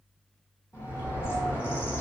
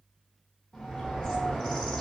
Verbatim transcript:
(no speech)